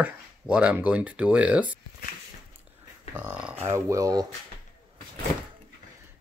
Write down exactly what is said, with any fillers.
what I'm going to do is uh, I will